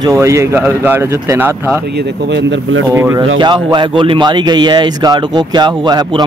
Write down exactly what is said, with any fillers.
जो ये गार्ड जो तैनात था। तो ये देखो भाई अंदर ब्लड और क्या हुआ है, गोली मारी गई है इस गार्ड को, क्या हुआ है पूरा